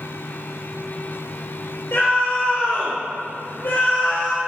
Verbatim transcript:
(no speech)